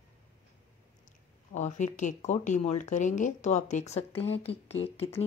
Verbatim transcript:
और फिर केक को डीमोल्ड करेंगे। तो आप देख सकते हैं कि केक कितनी